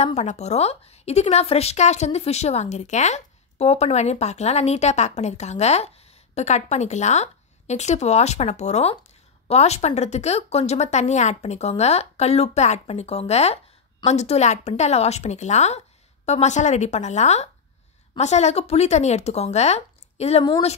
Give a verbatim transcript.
தான் பண்ண போகிறோம். இதுக்கு நான் ஃப்ரெஷ் கேஷ்லேருந்து ஃபிஷ்ஷு வாங்கியிருக்கேன். இப்போ ஓப்பன் பண்ணி பார்க்கலாம். நான் நீட்டாக பேக் பண்ணியிருக்காங்க. இப்போ கட் பண்ணிக்கலாம். நெக்ஸ்ட்டு இப்போ வாஷ் பண்ண போகிறோம். வாஷ் பண்ணுறதுக்கு கொஞ்சமாக தண்ணி ஆட் பண்ணிக்கோங்க, கல்லுப்பு ஆட் பண்ணிக்கோங்க, மஞ்சத்தூள் ஆட் பண்ணிட்டு எல்லாம் வாஷ் பண்ணிக்கலாம். இப்போ மசாலா ரெடி பண்ணலாம். மசாலாவுக்கு புளி தண்ணி எடுத்துக்கோங்க. இதில் மூணு